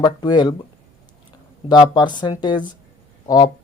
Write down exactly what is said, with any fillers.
Number twelve, the percentage of